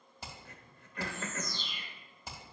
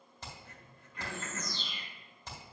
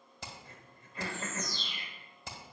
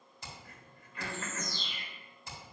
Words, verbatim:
(no speech)